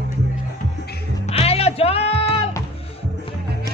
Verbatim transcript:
Ayo, Jol!